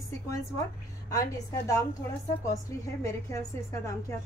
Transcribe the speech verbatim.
Sequence work. And इसका दाम थोड़ा सा कॉस्टली है, मेरे ख्याल से इसका दाम क्या